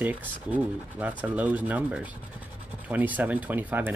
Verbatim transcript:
six. Ooh, lots of Lowe's numbers. twenty-seven, twenty-five, and